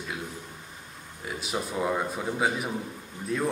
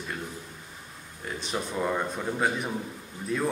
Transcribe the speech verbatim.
Så for, for dem, der ligesom lever